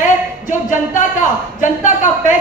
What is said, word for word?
जो जनता का जनता का पैसा